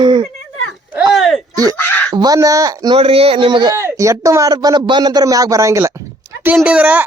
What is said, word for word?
ಬನ್ನ ನೋಡ್ರಿ ನಿಮ್ಗೆ ಎಟ್ಟು ಮಾಡಪ್ಪನ ಬನ್ ಅಂತಾರ ಮ್ಯಾಗ ಬರಂಗಿಲ್ಲ ತಿಂಡಿದ್ರ